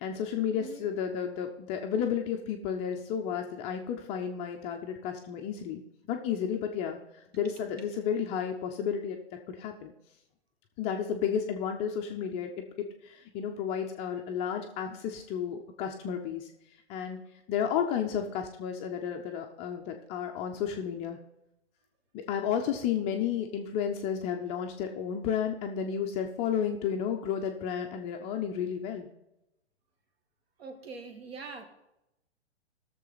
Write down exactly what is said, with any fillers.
And social media, so the, the, the, the availability of people there is so vast that I could find my targeted customer easily. Not easily, but yeah, there is a, there is a very high possibility that that could happen. That is the biggest advantage of social media. It, it you know provides a, a large access to a customer base, and there are all kinds of customers uh, that are that are uh, that are on social media. I've also seen many influencers, they have launched their own brand and then use their following to you know grow that brand, and they're earning really well. Okay, yeah.